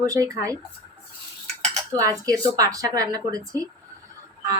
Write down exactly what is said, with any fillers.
বসাই খাই। তো আজকে তো পাট শাক রান্না করেছি,